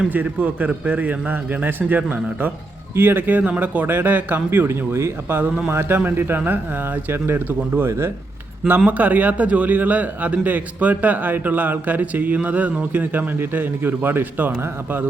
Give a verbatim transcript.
ചെരുപ്പും ഒക്കെ റിപ്പയർ ചെയ്യുന്ന ഗണേശൻ ചേട്ടനാണ് കേട്ടോ. ഈ ഇടയ്ക്ക് നമ്മുടെ കുടയുടെ കമ്പി ഒടിഞ്ഞു പോയി. അപ്പോൾ അതൊന്ന് മാറ്റാൻ വേണ്ടിയിട്ടാണ് ചേട്ടൻ്റെ അടുത്ത് കൊണ്ടുപോയത്. നമുക്കറിയാത്ത ജോലികൾ അതിൻ്റെ എക്സ്പേർട്ട് ആയിട്ടുള്ള ആൾക്കാർ ചെയ്യുന്നത് നോക്കി നിൽക്കാൻ വേണ്ടിയിട്ട് എനിക്ക് ഒരുപാട് ഇഷ്ടമാണ്. അപ്പോൾ അത്